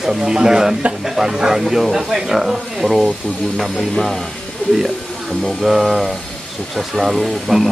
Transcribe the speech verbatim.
sembilan umpan ranjau uh. Pro tujuh enam lima. Iya. Semoga sukses selalu.